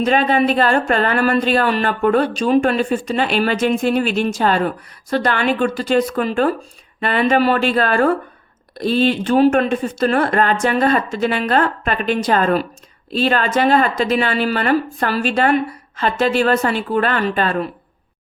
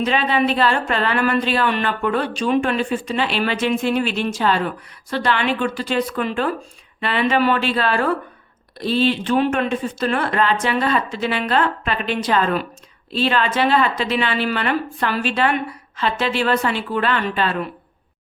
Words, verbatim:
ఇందిరాగాంధీ గారు ప్రధానమంత్రిగా ఉన్నప్పుడు జూన్ ట్వంటీ ఫిఫ్త్న ఎమర్జెన్సీని విధించారు. సో దాన్ని గుర్తు చేసుకుంటూ నరేంద్ర మోడీ గారు ఈ జూన్ ట్వంటీ ఫిఫ్త్ను రాజ్యాంగ హత్య దినంగా ప్రకటించారు. ఈ రాజ్యాంగ హత్య దినాన్ని మనం సంవిధాన్ హత్య దివస్ అని కూడా అంటారు.